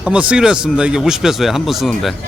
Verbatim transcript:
한번 쓰기로 했습니다. 이게 오십 페소에 한 번 쓰는데.